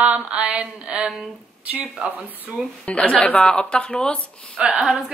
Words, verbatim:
kam ein ähm, Typ auf uns zu. Also er war obdachlos. Er hat uns